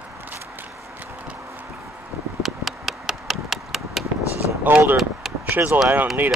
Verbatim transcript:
This is an older chisel. I don't need